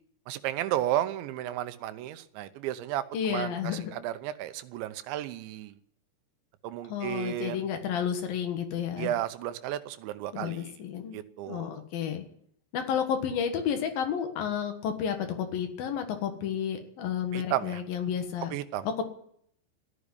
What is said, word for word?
Masih pengen dong minuman yang manis-manis. Nah, itu biasanya aku cuman Iya. kasih kadarnya kayak sebulan sekali, atau Oh, jadi mungkin nggak terlalu sering gitu ya? iya, sebulan sekali atau sebulan dua kali, Dihabisin. gitu. Oh, oke. Nah, kalau kopinya itu biasanya kamu, eee, kopi apa tuh? Kopi hitam atau kopi, eee, Kopi hitam ya, merek-merek yang biasa? kopi hitam. Oh, kop